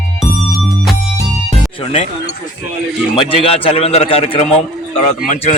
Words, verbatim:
ఈ మజ్జిగ చలివేంద్ర కార్యక్రమం, తర్వాత మంచి